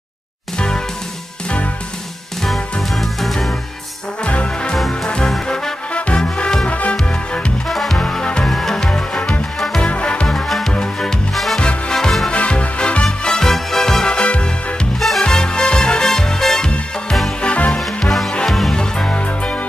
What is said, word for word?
(no speech)